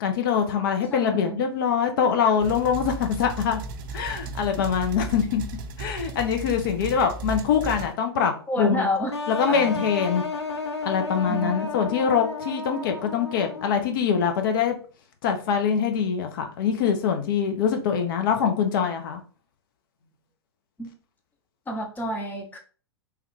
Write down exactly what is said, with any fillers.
การที่เราทำอะไรให้เป็นระเบียบเรียบร้อยโต๊ะเราโล่งๆสะอาดๆอะไรประมาณนั้นอันนี้คือสิ่งที่จะแบบมันคู่กันอ่ะต้องปรับปรุงแล้วก็เมนเทนอะไรประมาณนั้นส่วนที่รกที่ต้องเก็บก็ต้องเก็บอะไรที่ดีอยู่แล้วก็จะได้จัดไฟลิ่งให้ดีอะค่ะอันนี้คือส่วนที่รู้สึกตัวเองนะแล้วของคุณจอยอะคะสำหรับจอย